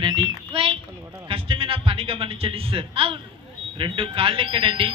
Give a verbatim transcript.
కష్టమైన పని గమనించండి సార్. రెండు కాళ్ళు ఎక్కడండి?